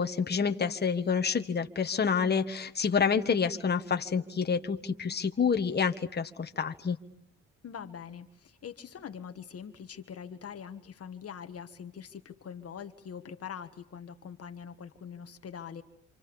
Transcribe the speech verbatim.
o semplicemente essere riconosciuti dal personale, sicuramente riescono a far sentire tutti più sicuri e anche più ascoltati. Va bene. E ci sono dei modi semplici per aiutare anche i familiari a sentirsi più coinvolti o preparati quando accompagnano qualcuno in ospedale?